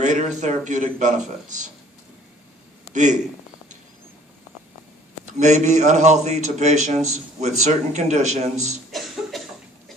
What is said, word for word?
greater therapeutic benefits. B, may be unhealthy to patients with certain conditions